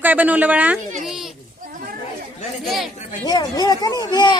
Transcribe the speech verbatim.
काय बनवलं बाळा?